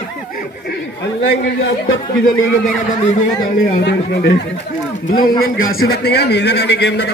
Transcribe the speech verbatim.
Ang dapat bisa nih kebangetan ibu kali ada. Belum main gas sudah tinggal bisa kami game